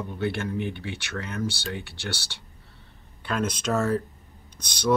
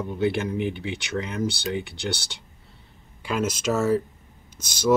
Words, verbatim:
probably going to need to be trimmed, so you can just kind of start slow.